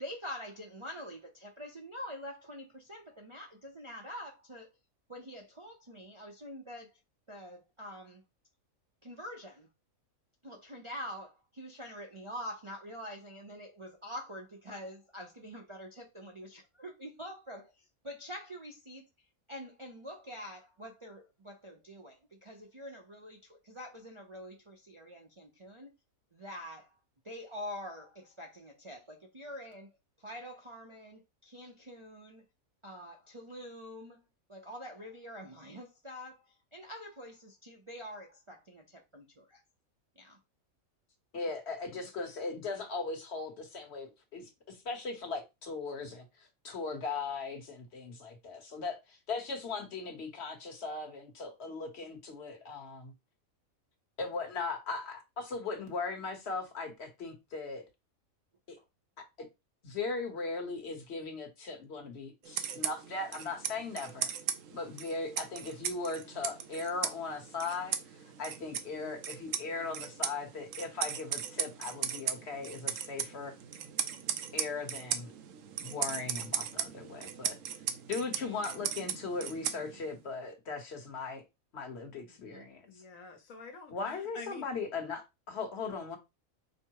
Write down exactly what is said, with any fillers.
they thought I didn't want to leave a tip, but I said, no, I left twenty percent, but the math, it doesn't add up to what he had told me. I was doing the, the um, conversion. Well, it turned out he was trying to rip me off, not realizing, and then it was awkward because I was giving him a better tip than what he was trying to rip me off from. But check your receipts and, and look at what they're what they're doing, because if you're in a really, because that was in a really touristy area in Cancun, that they are expecting a tip. Like if you're in Playa del Carmen, Cancun, uh, Tulum, like all that Riviera Maya stuff, and other places too, they are expecting a tip from tourists. Yeah. Yeah, I just gonna say it doesn't always hold the same way, especially for like tours and tour guides and things like that. So that that's just one thing to be conscious of and to look into it um, and whatnot. I also wouldn't worry myself. I, I think that it, I, very rarely is giving a tip going to be snuffed at. I'm not saying never, but very. I think if you were to err on a side, I think err, if you erred on the side that if I give a tip, I will be okay, is a safer error than worrying about the other way. But do what you want, look into it, research it, but that's just my my lived experience. Yeah, so I don't... Why is there I somebody... Mean, a not, hold, hold on one